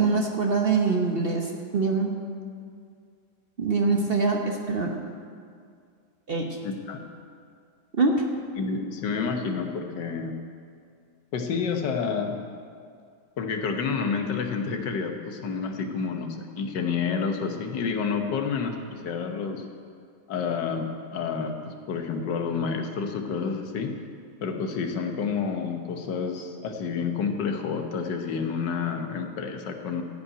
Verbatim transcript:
una escuela de inglés bien, bien fea, espera. X. ¿Mm? Sí, me imagino, porque, pues sí, o sea, porque creo que normalmente la gente de calidad pues son así como, no sé, ingenieros o así, y digo, no por menospreciar a los, a, a, pues por ejemplo, a los maestros o cosas así, pero pues sí, son como cosas así bien complejotas y así en una empresa con